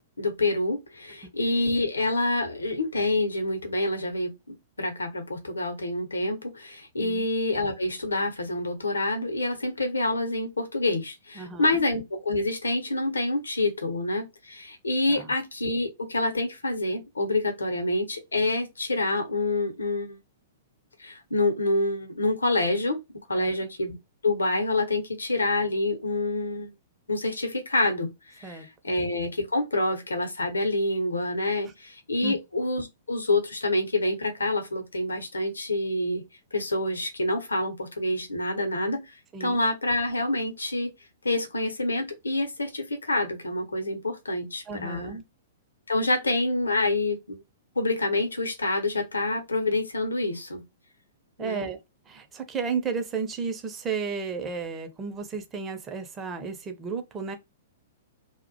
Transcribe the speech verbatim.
do Peru, e ela entende muito bem, ela já veio pra cá, pra Portugal tem um tempo, Hum. e ela veio estudar, fazer um doutorado, e ela sempre teve aulas em português. Aham. Mas é um pouco resistente, não tem um título, né. E Tá. aqui o que ela tem que fazer, obrigatoriamente, é tirar um um num num num colégio, um colégio aqui do bairro, ela tem que tirar ali um um certificado, Certo. eh, que comprove que ela sabe a língua, né. Hum. E os os outros também que vêm pra cá, ela falou que tem bastante pessoas que não falam português nada, nada, estão Sim. lá pra realmente ter esse conhecimento e esse certificado, que é uma coisa importante pra Aham. então já tem aí, publicamente, o estado já tá providenciando isso, né. É, só que é interessante isso ser, eh, como vocês têm essa essa esse grupo, né